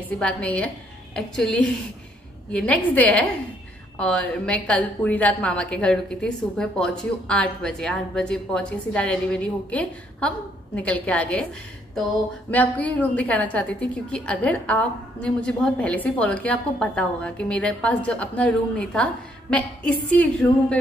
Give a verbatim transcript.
ऐसी बात नहीं है, एक्चुअली ये नेक्स्ट डे है और मैं कल पूरी रात मामा के घर रुकी थी। सुबह पहुंची हूँ आठ बजे आठ बजे पहुंची, सीधा रेडी वेडी होके हम निकल के आ गए। तो मैं आपको ये रूम दिखाना चाहती थी क्योंकि अगर आपने मुझे बहुत पहले से फॉलो किया आपको पता होगा कि मेरे पास जब अपना रूम नहीं था मैं इसी रूम पे